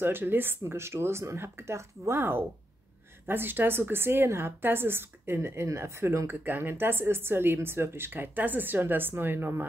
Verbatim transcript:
solche Listen gestoßen und habe gedacht, wow, was ich da so gesehen habe, das ist in, in Erfüllung gegangen, das ist zur Lebenswirklichkeit, das ist schon das neue Normal.